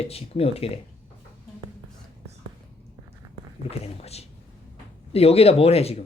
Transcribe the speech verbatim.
그러면 어떻게 돼? 이렇게 되는 거지. 근데 여기에다 뭘 해 지금?